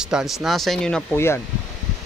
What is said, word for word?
Nasa inyo na po yan.